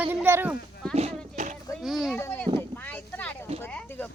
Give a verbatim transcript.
బెరుగు